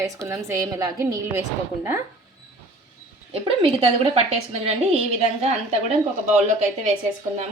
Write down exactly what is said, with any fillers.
వేసుకుందాం సేమ్ ఇలాగే నీళ్ళు వేసుకోకుండా. ఇప్పుడు మిగతాది కూడా పట్టేసుకుందాం. చూడండి ఈ విధంగా అంతా కూడా ఇంకొక బౌల్లోకి అయితే వేసేసుకుందాం.